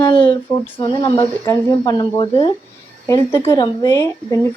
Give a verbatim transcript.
foods வந்து நம்ம consume பண்ணும்போது ஹெல்த்துக்கு ரொம்பவே பெனிஃபிட்